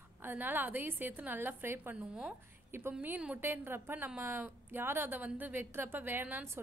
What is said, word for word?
அதனால அதையும் சேர்த்து நல்லா ஃப்ரை பண்ணுவோம். இப்போ மீன் முட்டைன்றப்ப நம்ம யாரும் அதை வந்து வெட்டுறப்ப வேணான்னு சொல்லி